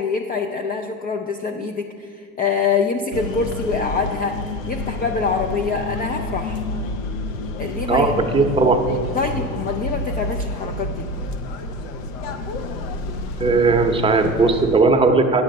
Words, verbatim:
ينفع يتقال لها شكرا تسلم ايدك، آه يمسك الكرسي ويقعدها، يفتح باب العربيه، انا هفرح. ليه ما اه اكيد طبعا. طيب امال ليه ما بتتعملش الحركات دي؟ آه مش عارف. بصي طب انا هقول لك حاجه